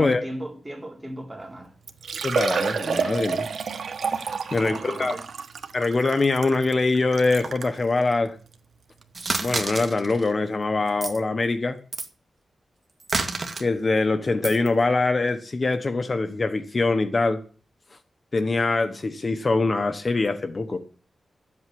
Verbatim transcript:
Tiempo, tiempo, tiempo para amar. Me recuerda, me recuerda a mí a una que leí yo de J G Ballard. Bueno, no era tan loca, una que se llamaba Hola América, que es del ochenta y uno. Ballard sí que ha hecho cosas de ciencia ficción y tal. Tenía, sí, se hizo una serie hace poco.